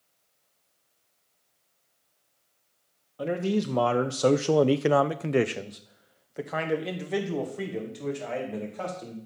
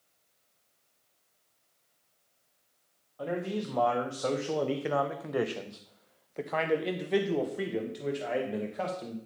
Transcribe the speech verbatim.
Under these modern social and economic conditions, the kind of individual freedom to which I had been accustomed